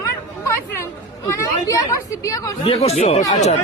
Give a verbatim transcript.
আমার বয়ফ্রেন্ড, মানে বিয়ে করছি বিয়ে করছি বিয়ে করছো। আচ্ছা